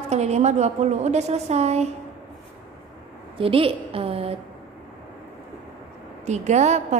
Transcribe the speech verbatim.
kali lima dua puluh, udah selesai. Jadi eh, tiga per